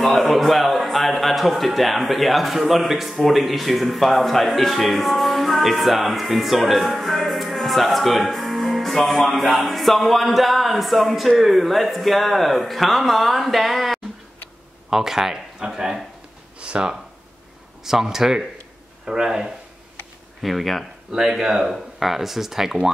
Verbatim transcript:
Uh, well, I, I talked it down, but yeah, after a lot of exporting issues and file type issues, it's um, it's been sorted. So that's good. Song one done. Song one done. Song two. Let's go. Come on down. Okay. Okay. So, song two. Hooray. Here we go. Lego. Alright, this is take one.